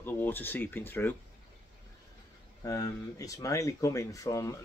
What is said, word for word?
the water seeping through. Um, it's mainly coming from